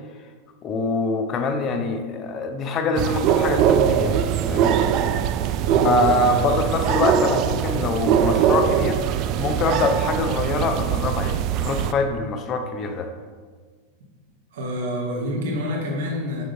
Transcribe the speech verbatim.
وكمان يعني آه، دي حاجة لازم أطلب حاجة تكون كبيرة. فبرضه في نفس الوقت أنا ممكن لو مشروع كبير ممكن أبدأ بحاجة صغيرة أجربها، يعني بروتوتايب للمشروع الكبير ده. آه يمكن وانا كمان